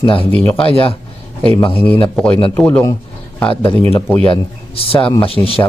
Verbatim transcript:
na hindi nyo kaya, ay manghingi na po kayo ng tulong at dalhin nyo na po yan sa machine shop.